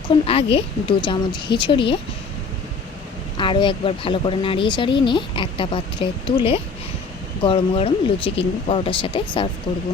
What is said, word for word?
কিছুক্ষণ আগে দু চামচ ঘি ছড়িয়ে আরও একবার ভালো করে নাড়িয়ে চাড়িয়ে নিয়ে একটা পাত্রে তুলে গরম গরম লুচি কিংবা পরোটার সাথে সার্ভ করব।